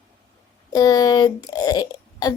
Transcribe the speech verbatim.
uh,